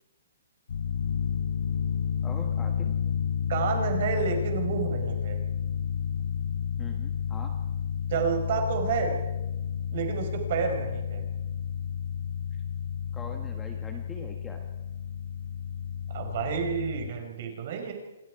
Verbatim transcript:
और आगे? कान है लेकिन मुंह नहीं है। हम्म हाँ। चलता तो है लेकिन उसके पैर नहीं है। कौन है भाई, घंटी है क्या? अब भाई घंटी तो नहीं है।